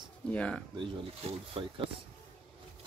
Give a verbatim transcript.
Yeah. They're usually called ficus.